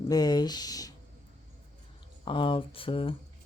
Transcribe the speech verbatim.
beş, altı,